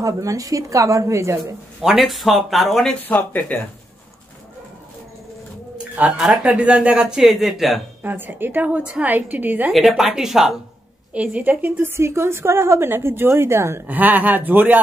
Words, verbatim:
হবে, মানে শীত কভার হয়ে যাবে। অনেক সফট আর অনেক সফট এটা। আর আরেকটা ডিজাইন দেখাচ্ছি, এই যে এটা। আচ্ছা, এটা হচ্ছে আরেকটি ডিজাইন, এটা পার্টি শাল। এই যেটা কিন্তু সিকোয়েন্স করা হবে নাকি জরি দেওয়া? হ্যাঁ হ্যাঁ, জরি